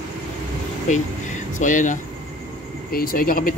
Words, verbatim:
Okay, so ayan na. Okay, so ikakabit